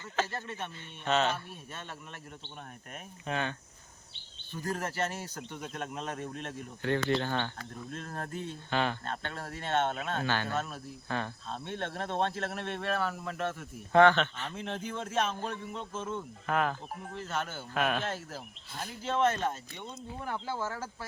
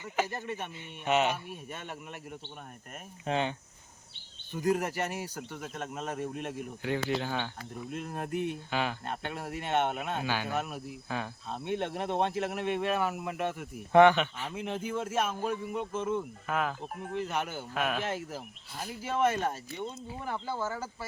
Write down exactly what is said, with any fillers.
त्याच्याकडेच आम्ही आम्ही ह्याच्या लग्नाला गेलो होतो, कोणा माहित आहे, सुधीरदाच्या आणि संतोषदाच्या लग्नाला रेवलीला गेलो रेवलीला. हा आणि रेवलीला नदी, आपल्याकडे नदी नाही गावाला ना, नदी. आम्ही लग्न दोघांची लग्न वेगवेगळ्या मंडळात होती, आम्ही नदीवरती आंघोळ बिंगोळ करून ओकमीकुळी झालं एकदम, आणि जेवायला जेवून जेवून आपल्या वराडात